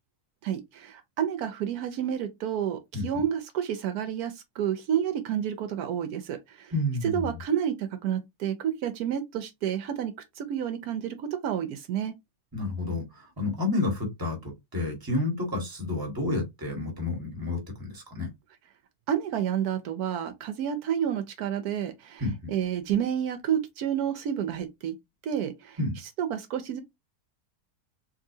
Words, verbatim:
はい。雨が降り始めると、気温うん。が少し下がりやすく、ひんやり感じることが多いです。うん。湿度はかなり高くなって、空気がじめっとして肌にくっつくように感じることが多いですね。なるほど。あの、雨が降った後って、気温とか湿度はどうやって元のに戻っていくんですかね？雨が止んだ後は、風や太陽の力で、うんうん。えー地面や空気中の水分が減っていって、うん。湿度が少しずつ